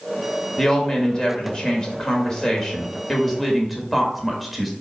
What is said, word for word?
The old man endeavored to change the conversation. It was leading to thoughts much too